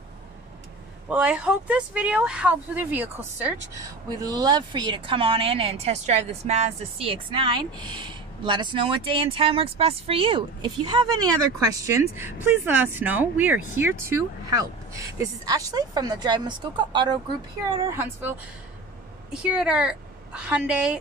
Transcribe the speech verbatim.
Well, I hope this video helps with your vehicle search. We'd love for you to come on in and test drive this Mazda C X nine. Let us know what day and time works best for you. If you have any other questions, please let us know. We are here to help. This is Ashley from the Drive Muskoka Auto Group here at our Huntsville, here at our Hyundai